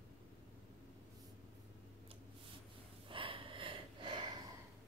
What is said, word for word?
(no speech)